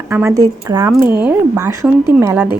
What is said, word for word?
আমাদের গ্রামের বাসন্তী মেলা দেখ